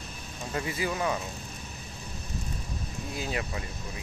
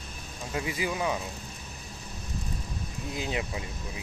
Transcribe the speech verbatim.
అంత బిజీ ఉన్నాను ఏం చెప్పాలి.